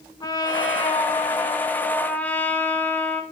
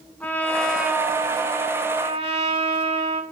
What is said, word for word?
(no speech)